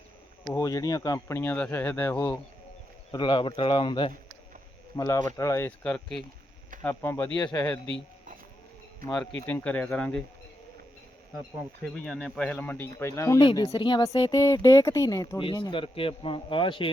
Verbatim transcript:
ਉਹ ਜਿਹੜੀਆਂ ਕੰਪਨੀਆਂ ਦਾ ਸ਼ਹਿਦ ਹੈ ਉਹ ਮਿਲਾਵਟ ਵਾਲਾ ਆਉਂਦਾ ਹੈ। ਮਿਲਾਵਟ ਵਾਲਾ ਇਸ ਕਰਕੇ ਆਪਾਂ ਵਧੀਆ ਸ਼ਹਿਦ ਦੀ ਮਾਰਕੀਟਿੰਗ ਕਰਿਆ ਕਰਾਂਗੇ। ਆਪਾਂ ਉੱਥੇ ਵੀ ਜਾਂਦੇ ਪਹਿਲ ਮੰਡੀ 'ਚ ਪਹਿਲਾਂ ਵੀ ਦਿਸ ਰਹੀਆਂ ਬਸ ਇਹ ਤੇ ਡੇਕਤੀ ਨੇ ਥੋੜੀਆਂ, ਇਸ ਕਰਕੇ ਆਪਾਂ ਆਹ ਛੇ